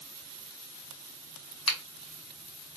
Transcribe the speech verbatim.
(no speech)